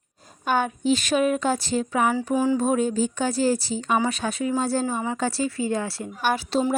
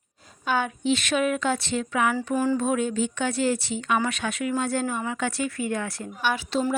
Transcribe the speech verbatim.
আর ঈশ্বরের কাছে প্রাণপণ ভরে ভিক্ষা চেয়েছি আমার শাশুড়ি মা যেন আমার কাছেই ফিরে আসেন। আর তোমরা